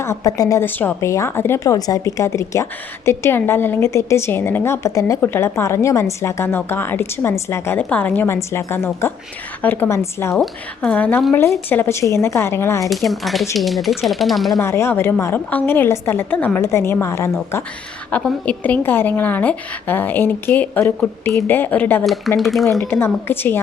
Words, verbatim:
അപ്പം തന്നെ അത് സ്റ്റോപ്പ് ചെയ്യുക, അതിനെ പ്രോത്സാഹിപ്പിക്കാതിരിക്കുക. തെറ്റ് കണ്ടാൽ അല്ലെങ്കിൽ തെറ്റ് ചെയ്യുന്നുണ്ടെങ്കിൽ അപ്പം തന്നെ കുട്ടികളെ പറഞ്ഞു മനസ്സിലാക്കാൻ നോക്കുക, അടിച്ച് മനസ്സിലാക്കാതെ പറഞ്ഞു മനസ്സിലാക്കാൻ നോക്കുക. അവർക്ക് മനസ്സിലാവും. നമ്മൾ ചിലപ്പോൾ ചെയ്യുന്ന കാര്യങ്ങളായിരിക്കും അവർ ചെയ്യുന്നത്, ചിലപ്പോൾ നമ്മൾ മാറിയാൽ അവരും മാറും. അങ്ങനെയുള്ള സ്ഥലത്ത് നമ്മൾ തനിയെ മാറാൻ നോക്കുക. അപ്പം ഇത്രയും കാര്യങ്ങളാണ് എനിക്ക് ഒരു കുട്ടിയുടെ ഒരു ഡെവലപ്മെൻറ്റിന് വേണ്ടിയിട്ട് നമുക്ക് ചെയ്യാൻ